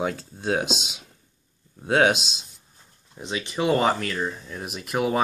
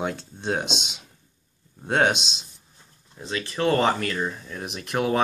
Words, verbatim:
like this. This is a kilowatt meter. It is a kilowatt